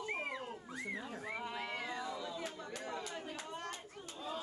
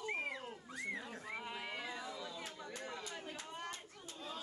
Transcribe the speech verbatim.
What's the matter? Wow, look at what Papa got.